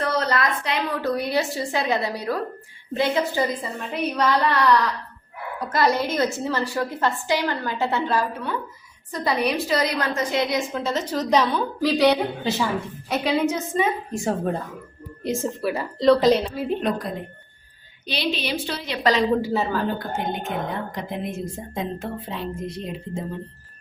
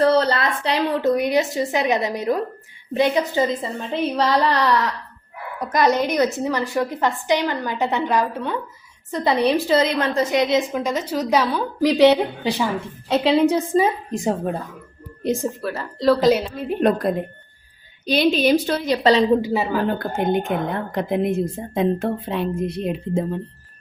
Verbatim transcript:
So last time two videos చూసారు కదా మీరు, బ్రేకప్ స్టోరీస్ అనమాట. ఇవాళ ఒక లేడీ వచ్చింది మన షోకి, ఫస్ట్ టైం అనమాట తను రావటము. సో తను ఏం స్టోరీ మనతో షేర్ చేసుకుంటుందో చూద్దాము. మీ పేరు? ప్రశాంతి. ఎక్కడి నుంచి వస్తున్నారు? యూసఫ్ కూడా. యూసఫ్ కూడా లోకలేనా మీది? లోకలే. ఏంటి ఏం స్టోరీ చెప్పాలనుకుంటున్నారు? మనం ఒక పెళ్ళికి వెళ్ళా, ఒక అతన్ని చూసా, తనతో ఫ్రాంక్ చేసి ఏడిపిద్దామని.